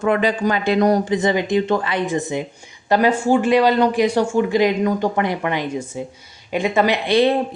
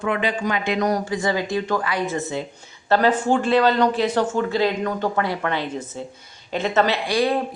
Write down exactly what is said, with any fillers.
Product માટેનું preservative તો આવી જશે. તમે ફૂડ લેવલનું કહેશો, ફૂડ ગ્રેડનું, તો પણ એ પણ આવી જશે. એટલે તમે એ